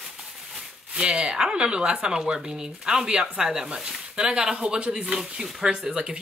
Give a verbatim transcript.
Yeah, I don't remember the last time I wore beanies. I don't be outside that much. Then I got a whole bunch of these little cute purses. Like if